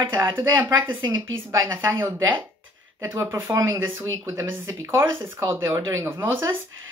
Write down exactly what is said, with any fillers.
Uh, today I'm practicing a piece by Nathaniel Dett that we're performing this week with the Mississippi Chorus. It's called The Ordering of Moses.